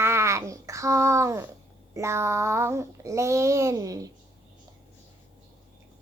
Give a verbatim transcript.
การคล้องร้องเล่น